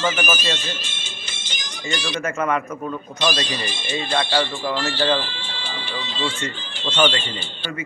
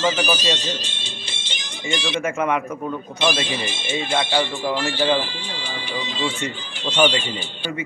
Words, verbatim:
বলতে করতে আছে এই যে চোখে দেখলাম, আর তো কোনো কোথাও দেখি নেই। এই ঢাকার দোকান অনেক জায়গায় ঘুরছি, কোথাও দেখি নেই।